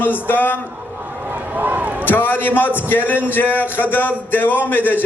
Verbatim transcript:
Talimat gelinceye kadar devam edecek.